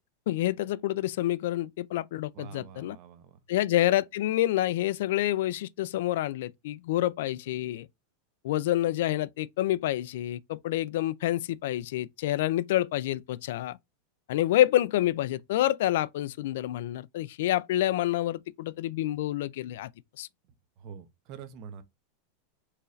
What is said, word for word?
हे त्याचं कुठेतरी समीकरण ते पण आपल्या डोक्यात वाह, वाह, जातं ना. वाह, वाह, वाह! तर ह्या जाहिरातींनी ना हे सगळे वैशिष्ट्य समोर आणलेत, की गोरं पाहिजे, वजन जे आहे ना ते कमी पाहिजे, कपडे एकदम फॅन्सी पाहिजे, चेहरा नितळ पाहिजे त्वचा आणि वय पण कमी पाहिजे, तर त्याला आपण सुंदर म्हणणार. तर हे आपल्या मनावरती कुठेतरी बिंबवलं गेलंय आधीपासून. हो, खरंच म्हणा.